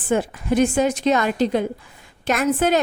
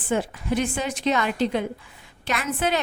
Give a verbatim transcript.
research की article cancer